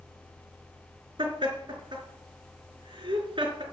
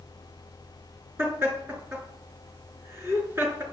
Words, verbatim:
(no speech)